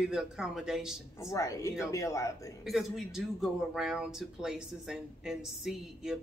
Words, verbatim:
the accommodations. Right. It could be a lot of things. Because we do go around to places and, and see if